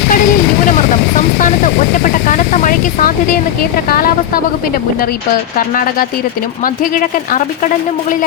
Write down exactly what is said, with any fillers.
കടലിൽ ന്യൂനമർദ്ദം. സംസ്ഥാനത്ത് ഒറ്റപ്പെട്ട കനത്ത മഴയ്ക്ക് സാധ്യതയെന്ന് കേന്ദ്ര കാലാവസ്ഥാ വകുപ്പിന്റെ മുന്നറിയിപ്പ്. കർണാടക തീരത്തിനും മധ്യകിഴക്കൻ അറബിക്കടലിനും മുകളിലായി